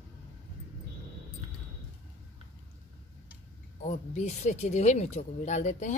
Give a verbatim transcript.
और बीस से चिरी हुई मिर्चों को भी डाल देते हैं।